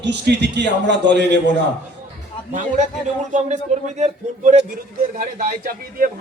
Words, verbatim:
দুষ্কৃতিকে আমরা দলে নেব না। তৃণমূল কংগ্রেস কর্মীদের খুন করে বিরোধীদের ঘাড়ে দায় চাপিয়ে দিয়ে